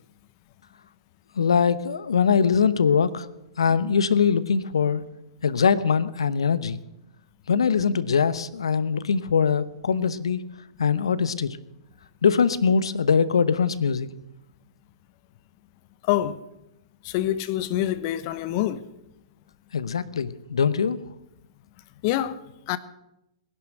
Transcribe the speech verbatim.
Like when I listen to rock, I'm usually looking for excitement and energy. When I listen to jazz, I am looking for a complexity and artistry. Different moods, they require different music. Oh, so you choose music based on your mood? Exactly, don't you? Yeah,